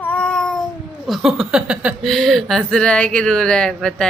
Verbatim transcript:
हंस रहा है कि रो रहा है पता है।